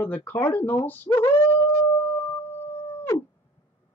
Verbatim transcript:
for the Cardinals. Woohoo!